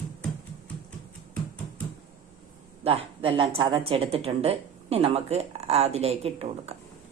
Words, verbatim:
ദാ ഇതെല്ലാം ചതച്ചെടുത്തിട്ടുണ്ട്. ഇനി നമുക്ക് അതിലേക്ക് ഇട്ട് കൊടുക്കാം.